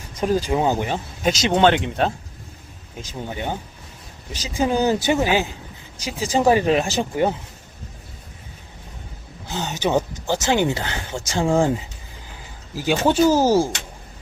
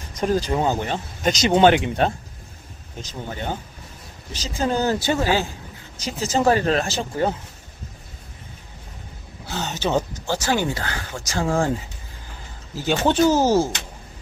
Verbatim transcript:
소리도 조용하고요. 백십오 마력입니다. 백십오 마력. 시트는 최근에 시트 청가리를 하셨고요. 아, 좀 어, 어창입니다. 어창은 이게 호주